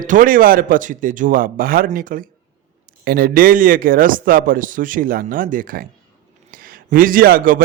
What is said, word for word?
થોડી વાર પછી તે જોવા બહાર નીકળી. એને ડેલીએ કે રસ્તા પર સુશીલા ન દેખાય. વિજયા ગભરા